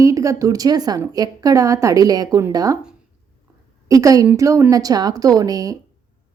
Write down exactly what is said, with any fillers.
నీట్గా తుడిచేసాను, ఎక్కడ తడి లేకుండా. ఇక ఇంట్లో ఉన్న చాకుతోనే